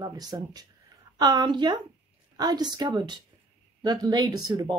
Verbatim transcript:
lovely scent. And yeah, I discovered that Lady Suitable